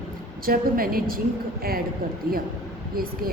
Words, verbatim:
जब मैंने zinc add कर दिया, ये इसके